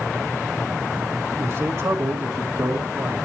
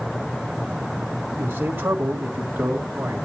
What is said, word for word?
You save trouble if you go quiet.